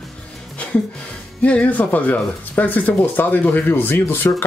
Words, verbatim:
E é isso, rapaziada. Espero que vocês tenham gostado aí do reviewzinho do senhor